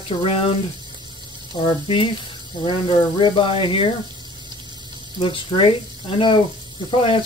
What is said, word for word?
Around our beef, around our ribeye here. Looks great. I know you're probably